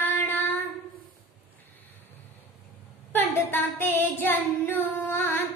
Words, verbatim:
पंडितां ते जन्नू